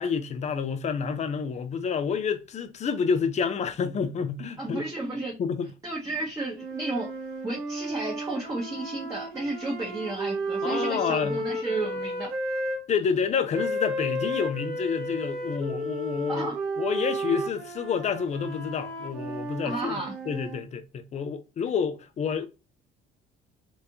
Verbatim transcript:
也挺大的。我算南方人，我不知道，我以为汁汁不就是姜吗？啊，不是不是，豆汁是那种闻吃起来臭臭腥腥的，但是只有北京人爱喝，所以是个小众但是又有名的。对对对，那可能是在北京有名。这个这个，我我我我我也许是吃过，但是我都不知道，我我我不知道。啊，对对对对对，我我如果我